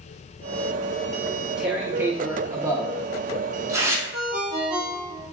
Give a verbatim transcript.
Tearing paper above.